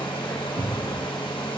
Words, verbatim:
(no speech)